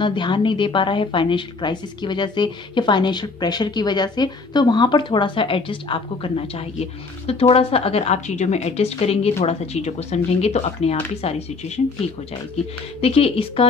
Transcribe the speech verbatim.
ध्यान नहीं दे पा रहा है फाइनेंशियल क्राइसिस की वजह से या फाइनेंशियल प्रेशर की वजह से, तो वहाँ पर थोड़ा सा एडजस्ट आपको करना चाहिए। तो थोड़ा सा अगर आप चीज़ों में एडजस्ट करेंगे, थोड़ा सा चीज़ों को समझेंगे, तो अपने आप ही सारी सिचुएशन ठीक हो जाएगी। देखिए, इसका